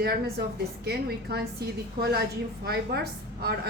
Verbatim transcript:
Dermis of the skin, we can see the collagen fibers are